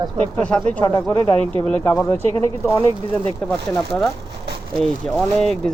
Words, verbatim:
প্রত্যেকটার সাথে ছটা করে ডাইনিং টেবিলের কভার রয়েছে। এখানে কিন্তু অনেক ডিজাইন দেখতে পাচ্ছেন আপনারা, এই যে অনেক ডিজাইন।